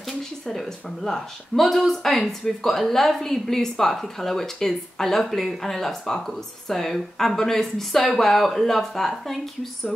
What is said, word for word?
I think she said it was from Lush. Models Own, so we've got a lovely blue sparkly colour, which is, I love blue and I love sparkles. So Amber knows me so well, love that. Thank you so